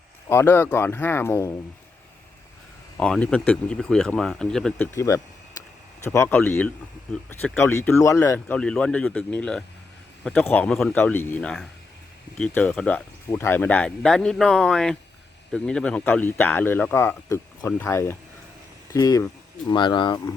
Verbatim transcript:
ออเดอร์ก่อนห้าโมงอ๋อนี่เป็นตึกเมื่อกี้ไปคุยกับเขามาอันนี้จะเป็นตึกที่แบบเฉพาะเกาหลีเกาหลีจุดล้วนเลยเกาหลีล้วนจะอยู่ตึกนี้เลยเพราะเจ้าของเป็นคนเกาหลีนะเมื่อกี้เจอเขาด้วยพูดไทยไม่ได้ได้นิดหน่อยตึกนี้จะเป็นของเกาหลีจ๋าเลยแล้วก็ตึกคนไทยที่มา